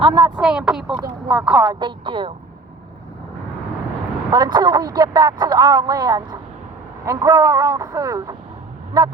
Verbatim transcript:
I'm not saying people don't work hard, they do. But until we get back to our land and grow our own food,